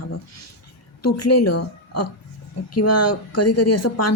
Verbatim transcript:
तुटलेलं किंवा कधी कधी असं पान